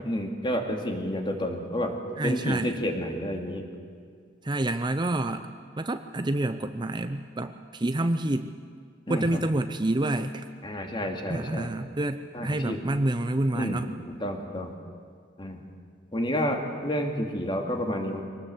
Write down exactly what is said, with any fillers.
อืมก็แบบเป็นสิ่งยืนยันตัวตนว่าแบบใช่เล่นทีใช่มในเขตไหนอะไรอย่างนี้ใช่อย่างน้อยก็แล้วก็อาจจะมีแบบกฎหมายแบบผีทำผิดควรจะอืมครับมีตำรวจผีด้วยอ่าใช่ใช่อ่าใช่เพื่อให้แบสร้างอาชีพบบ้านเมืองมันไม่วุ่นอืมวายเนาะถูกต้องถูกต้องอ่าวันนี้ก็เรื่องผีๆเราก็ประมาณนี้มั้ง